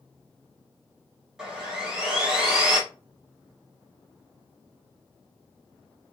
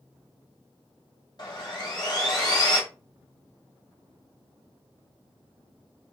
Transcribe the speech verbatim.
(no speech)